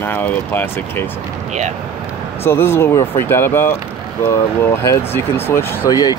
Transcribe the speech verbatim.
out of the plastic casing. Yeah. So this is what we were freaked out about. The little heads you can switch. So yeah, you